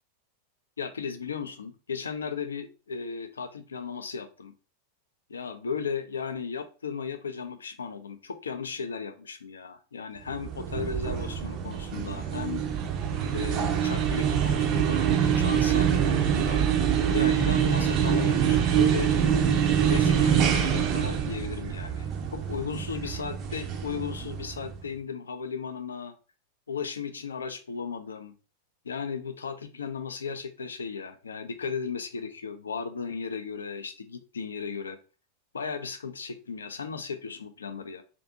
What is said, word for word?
Ya Filiz biliyor musun? Geçenlerde bir e, tatil planlaması yaptım. Ya böyle yani yaptığıma yapacağıma pişman oldum. Çok yanlış şeyler yapmışım ya. Yani hem otel rezervasyonu konusunda hem e, gün sonunda gitmesi gerçekten çok böyle saçmaladım diyebilirim yani. Çok uygunsuz bir saatte uygunsuz bir saatte indim havalimanına. Ulaşım için araç bulamadım. Yani bu tatil planlaması gerçekten şey ya. Yani dikkat edilmesi gerekiyor. Vardığın yere göre, işte gittiğin yere göre. Bayağı bir sıkıntı çektim ya. Sen nasıl yapıyorsun bu planları ya?